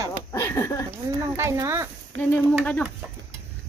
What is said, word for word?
Mong cái nó nên nên mong cái nó